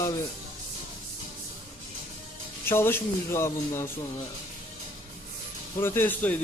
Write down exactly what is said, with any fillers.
Abi çalışmıyor abi bundan sonra. Protesto ediyor.